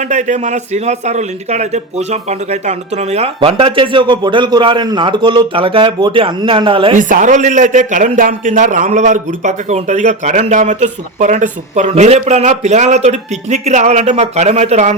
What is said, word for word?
అంటే అయితే మన శ్రీనివాస్ సార్ ఇంటికాడ అయితే పోషం పండుగ అయితే అంటున్నాం. ఇక వంట వచ్చేసి ఒక పొటల్ కూర, రెండు నాటుకోళ్ళు, తలకాయ, బోటి అన్ని అండాలి. ఈ సారోళ్ళ ఇల్లు అయితే కడెం డ్యామ్ కింద రాములవారి గుడి పక్కగా ఉంటది. ఇక కడెం డ్యామ్ అయితే సూపర్ అంటే సూపర్ ఉంటుంది. మీరు ఎప్పుడన్నా పిల్లలతోటి పిక్నిక్ రావాలంటే మా కడెం అయితే రా.